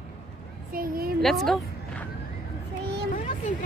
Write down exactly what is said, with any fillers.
Let's go.